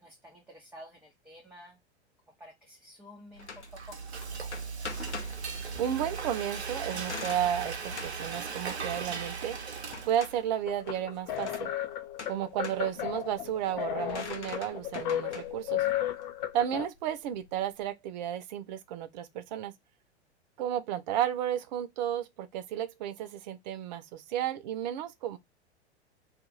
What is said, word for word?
no están interesados en el tema, como para que se sumen poco a poco. Un buen comienzo es mostrar a estas personas cómo crear la mente puede hacer la vida diaria más fácil, como cuando reducimos basura o ahorramos dinero al usar menos recursos. También les puedes invitar a hacer actividades simples con otras personas, como plantar árboles juntos, porque así la experiencia se siente más social y menos como